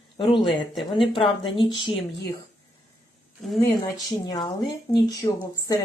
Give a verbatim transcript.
рулети. Вони, правда, нічим їх не начиняли, нічого всередині.